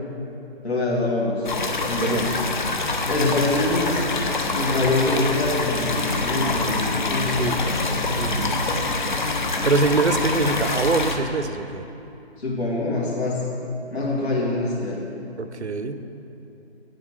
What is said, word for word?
Te lo voy a dar más. Pero seis meses, ¿qué significa? ¿A vos los seis meses o qué? Supongo, más, más, más un caballo celestial. Ok.